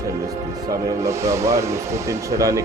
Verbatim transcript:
క్షమిస్తూ సమయంలో ప్రభావాన్ని స్తుతించడానికి